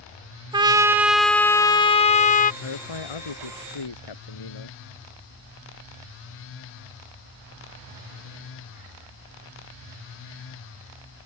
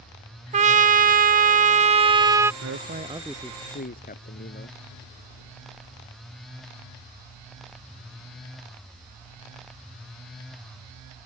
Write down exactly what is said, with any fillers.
Clarify altitude please, Captain Nemo.